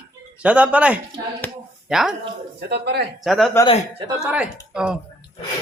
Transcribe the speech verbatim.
Shoutout pare. Yan. Shoutout pare. Shoutout pare. Shoutout pare. Oh.